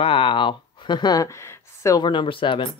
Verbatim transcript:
Wow. Silver number seven.